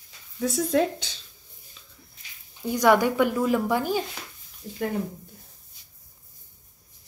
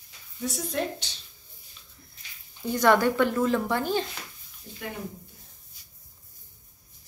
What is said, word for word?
This is it. ये ज़्यादा ही पल्लू लंबा नहीं है, इतना लंबा